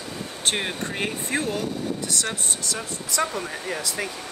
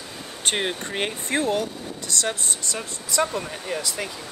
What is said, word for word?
to create fuel to sub, sub, supplement, yes, thank you.